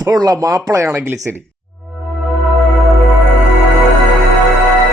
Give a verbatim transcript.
ഇപ്പോഴുള്ള മാപ്പിളയാണെങ്കിലും ശരി.